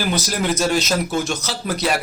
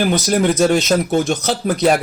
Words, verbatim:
मुस्लिम reservation को जो खत्म किया